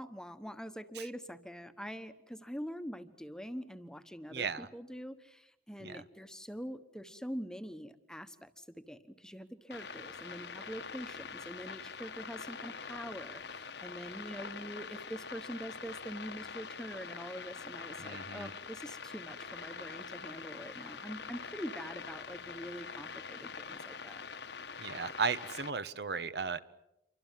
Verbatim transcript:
wah, wah. I was like, "Wait a second." I 'cause I learned by doing and watching other Yeah. people do, and Yeah. there's so there's so many aspects to the game 'cause you have the characters, and then you have locations, and then each character has some kind of power, and then, you know, you if this person does this, then you miss your turn and all of this, and I was like, "Oh, Mhm. this is too much for my brain to handle right now." I'm I'm pretty bad about, like, really complicated games like that. Yeah, I similar story, uh